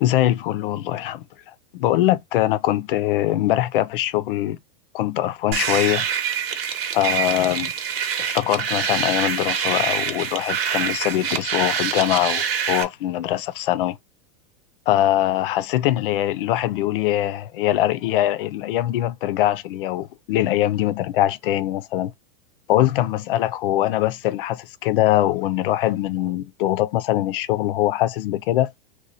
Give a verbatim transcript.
زي الفل والله الحمد لله. بقول لك انا كنت امبارح كده في الشغل، كنت قرفان شويه. فافتكرت مثلا ايام الدراسه بقى، والواحد كان لسه بيدرس وهو في الجامعه وهو في المدرسه في ثانوي. فحسيت ان ال- الواحد بيقول يا هي الأر- يا الايام دي ما بترجعش ليه، وليه الايام دي ما ترجعش تاني مثلا. فقلت اما اسالك، هو انا بس اللي حاسس كده، وان الواحد من ضغوطات مثلا الشغل هو حاسس بكده،